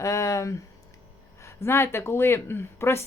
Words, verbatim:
е, знаєте, коли прості